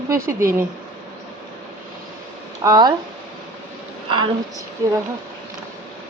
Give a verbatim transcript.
বেশি দিইনি। আর আর হচ্ছে কি দেখো